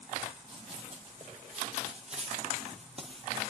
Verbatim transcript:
(no speech)